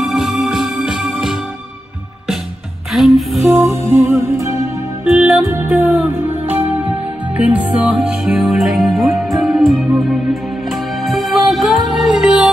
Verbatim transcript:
Thành phố buồn lắm tơ cơn gió chiều lạnh buốt tâm hồn vào con đường